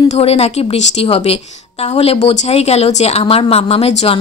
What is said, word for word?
ধরে নাকি বৃষ্টি হবে। তাহলে বোঝাই গেল যে আমার মাম্মামের জন্ম